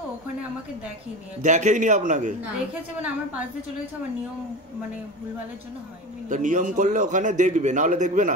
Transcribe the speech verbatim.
ওখানে আমাকে দেখেনি দেখেইনি আপনাকে দেখেছে মানে আমার পাশ দিয়ে চলে গেছে আমার নিয়ম মানে ভুলভালের জন্য হয় তো নিয়ম করলে ওখানে দেখবে না হলে দেখবে না